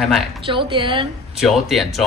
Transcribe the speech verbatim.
开麦九点九点钟。